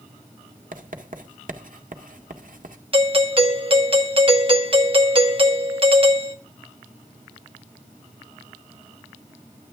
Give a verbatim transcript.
(no speech)